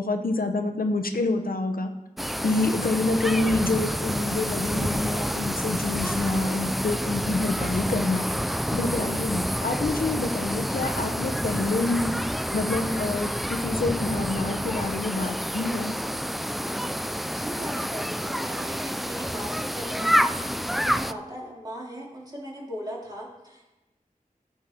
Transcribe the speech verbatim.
बहुत ही ज़्यादा मतलब मुश्किल होता होगा कि कहीं न कहीं जो उम्मीदें लगी हुई हैं या उनसे जुड़ना उनको उनकी भरपाई करना तो करते हैं। आप मुझे ये बताइए क्या आपने पहले ही मतलब अ, किसी से मुआवज़ात के बारे में बात की है? हाँ, मेरी जो माता माँ हैं उनसे मैंने बोला था